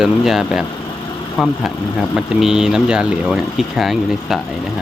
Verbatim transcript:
เติมน้ำยาแบบคว่ำถังนะครับมันจะมีน้ำยาเหลวเนี่ยที่ค้างอยู่ในสายนะฮะ